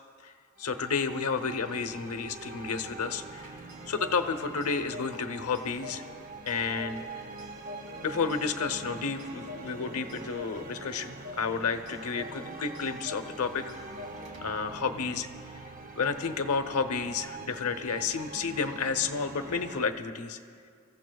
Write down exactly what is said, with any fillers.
So today we have a very amazing, very esteemed guest with us. So the topic for today is going to be hobbies. And before we discuss, you know, deep, we go deep into discussion. I would like to give you a quick, quick glimpse of the topic, uh, hobbies. When I think about hobbies, definitely I see, see them as small but meaningful activities